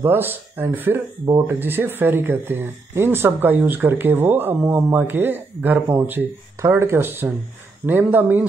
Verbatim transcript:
बस एंड फिर बोट जिसे फेरी कहते हैं। इन सब का यूज करके वो अम्मू अम्मा के घर पहुंचे। Third question, name the mean